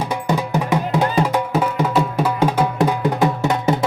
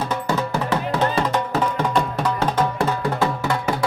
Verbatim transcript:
(no speech)